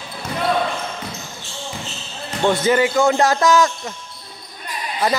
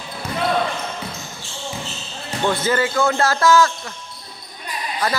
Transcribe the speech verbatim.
Bos Jericho ndak atak.